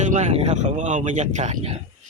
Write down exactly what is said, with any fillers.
มากนะครับเขาเอาบรรยากาศ